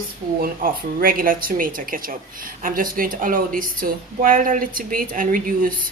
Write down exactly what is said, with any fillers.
spoon of regular tomato ketchup. I'm just going to allow this to boil a little bit and reduce